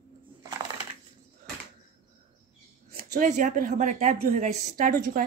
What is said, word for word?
So guys यहाँ पर हमारा टैब जो है गाइस स्टार्ट हो चुका है।